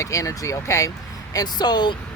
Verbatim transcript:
energy, okay? And so